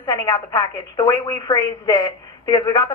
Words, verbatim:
sending out the package. The way we phrased it, because we got the